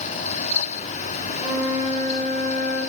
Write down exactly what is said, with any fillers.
(no speech)